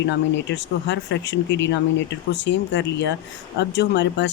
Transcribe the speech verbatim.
Denominators को, हर fraction के denominator को सेम कर लिया। अब जो हमारे पास